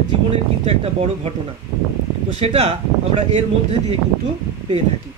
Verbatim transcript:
জীবনের কিন্তু একটা বড় ঘটনা, তো সেটা আমরা এর মধ্যে দিয়ে কিন্তু পেয়ে থাকি।